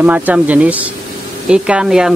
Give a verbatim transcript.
macam jenis ikan yang